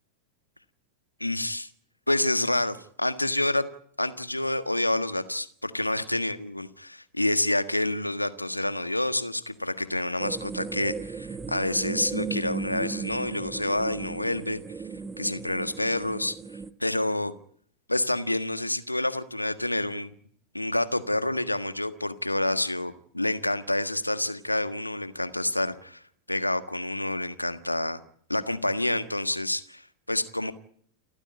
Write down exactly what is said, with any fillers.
Mm, Pues es raro. Antes yo era, antes yo odiaba a los gatos, porque no había tenido ninguno. Y decía que los gatos eran odiosos, que para que tener una mascota que a veces lo quiere a uno, a veces no, y luego se va y no vuelve, que siempre los perros. Pero, pues también, no sé si tuve la fortuna de tener un, un gato perro, le llamo yo, porque Horacio le encanta es estar cerca de uno, le encanta estar pegado con uno, le encanta la compañía, entonces, pues como